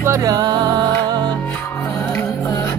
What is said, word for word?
suara.